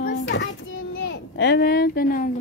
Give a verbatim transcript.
Nasıl acının? Evet, ben aldım.